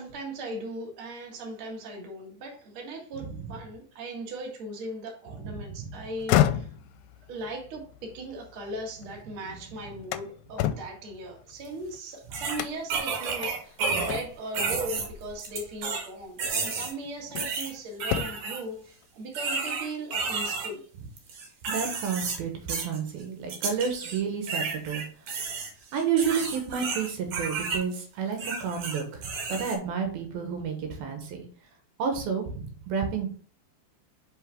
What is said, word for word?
Sometimes I do and sometimes I don't. But when I put one, I enjoy choosing the ornaments. I like to picking a colors that match my mood of that year. Since some years I choose red or gold because they feel warm, and some years I choose silver and blue because they feel peaceful. That sounds beautiful, Hansi. Like colors really set the tone. I usually keep my tree simple because I like a calm look, but I admire people who make it fancy. Also, wrapping